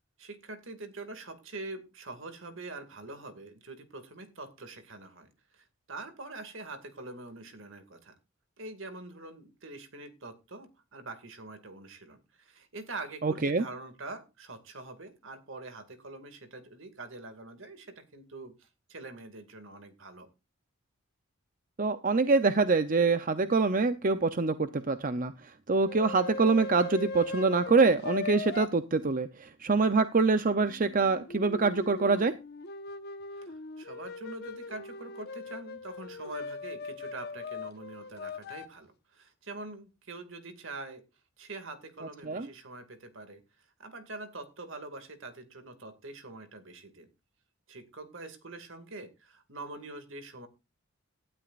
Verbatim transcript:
শিক্ষার্থীদের জন্য সবচেয়ে সহজ হবে আর ভালো হবে যদি প্রথমে তত্ত্ব শেখানো হয়, তারপর আসে হাতে কলমে অনুশীলনের কথা। এই যেমন ধরুন তিরিশ মিনিট তত্ত্ব আর বাকি সময়টা অনুশীলন। এটা আগে করলে ওকে। ধারণাটা স্বচ্ছ হবে, আর পরে হাতে কলমে সেটা যদি কাজে লাগানো যায় সেটা কিন্তু ছেলে মেয়েদের জন্য অনেক ভালো। তো অনেকেই দেখা যায় যে হাতে কলমে কেউ পছন্দ করতে পা চান না। তো কেউ হাতে কলমে কাজ যদি পছন্দ না করে অনেকেই সেটা তথ্যে তোলে। সময় ভাগ করলে সবার শেখা কিভাবে কার্যকর করা যায়? সবার জন্য যদি কার্যকর করতে চান তখন সময় ভাগে কিছুটা আপনাকে নমনীয়তা রাখাটাই ভালো। যেমন কেউ যদি চায় সে হাতে কলমে আচ্ছা। বেশি সময় পেতে পারে, আবার যারা তত্ত্ব ভালোবাসে তাদের জন্য তত্ত্বেই সময়টা বেশি দিন। শিক্ষক বা স্কুলের সঙ্গে নমনীয় যে সময়